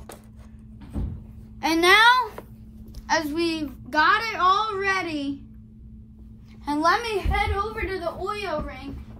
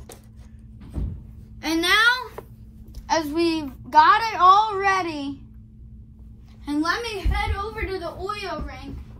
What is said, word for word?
And now, as we've got it all ready, and let me head over to the oil ring